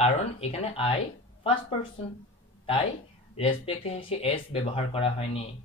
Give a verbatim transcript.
কারণ এখানে I first person, তাই রেসপেক্টে এসে এস ব্যবহার করা হয়নি।